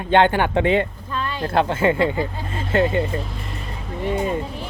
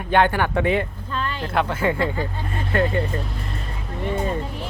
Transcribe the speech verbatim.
ยายถนัดตัวนี้ใช่นะครับนี่